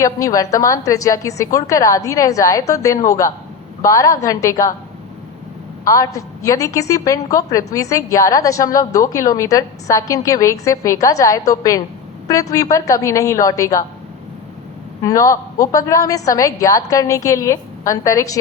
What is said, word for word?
अपनी वर्तमान त्रिज्या की सिकुड़कर आधी रह जाए तो दिन होगा बारह घंटे का। आठ, यदि किसी पिंड को पृथ्वी से ग्यारह दशमलव दो किलोमीटर सेकंड के वेग से फेंका जाए तो पिंड पृथ्वी पर कभी नहीं लौटेगा। नौ, उपग्रह में समय ज्ञात करने के लिए अंतरिक्ष